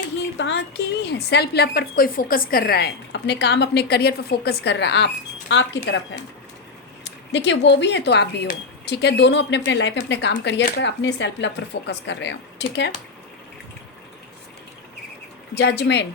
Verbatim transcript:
ही बाकी है। Self love पर कोई फोकस कर रहा है, अपने काम अपने करियर पर फोकस कर रहा है, आप आपकी तरफ है। देखिए वो भी है तो आप भी हो, ठीक है। दोनों अपने अपने लाइफ में अपने काम करियर पर अपने सेल्फ लव पर फोकस कर रहे हो, ठीक है। जजमेंट,